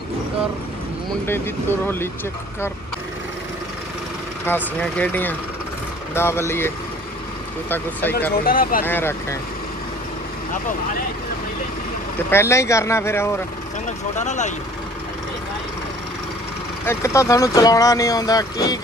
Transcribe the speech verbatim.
कर मुंडे दी तुरहोली चेक कर हासियां केड़ियां दावलिए तू तां गुस्सा ही कर ऐ रखें ते पहला ही करना फिर होर चंगा छोटा ना लाइए एक तो थानू चलाउणा नहीं आउंदा की